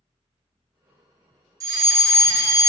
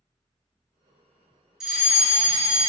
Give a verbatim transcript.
(no speech)